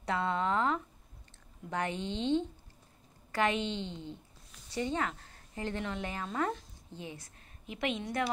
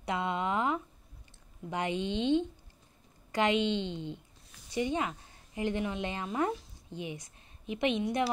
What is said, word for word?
The by கை. சரியா? எழுதணும் இல்லையாம்மா? எஸ். இப்போ இந்த